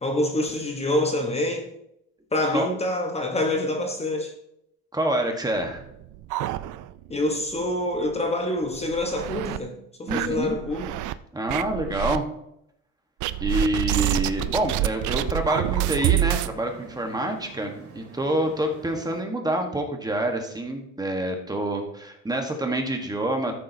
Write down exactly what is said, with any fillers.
alguns cursos de idiomas também. Para mim, Qual, tá, vai, vai me ajudar bastante. qual era que você é? Eu sou, eu trabalho segurança pública, sou funcionário Uhum. público. Ah, legal. E, bom, eu, eu trabalho com T I, né? Trabalho com informática e tô, tô pensando em mudar um pouco de área, assim. É, tô nessa também de idioma,